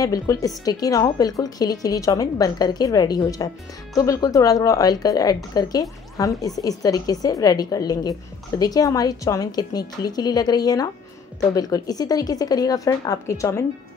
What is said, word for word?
बिल्कुल स्टिकी ना हो, बिल्कुल खिली खिली चाउमीन बन करके रेडी हो जाए। तो बिल्कुल थोड़ा थोड़ा ऑयल कर ऐड करके हम इस इस तरीके से रेडी कर लेंगे। तो देखिए हमारी चाउमीन कितनी खिली खिली लग रही है ना। तो बिल्कुल इसी तरीके से करिएगा फ्रेंड, आपकी चाउमीन